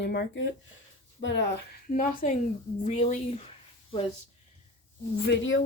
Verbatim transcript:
market, but uh, nothing really was video